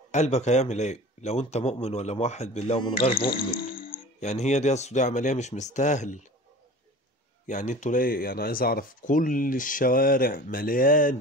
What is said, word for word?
قلبك هيعمل ايه لو انت مؤمن ولا موحد بالله ومن غير مؤمن؟ يعني هي دي اصل دي عملية مش مستاهل. يعني انتوا ليه؟ يعني عايز اعرف كل الشوارع مليان